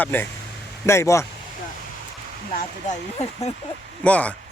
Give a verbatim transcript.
ครับเนี่ยได้บ่น่าจะได้บ่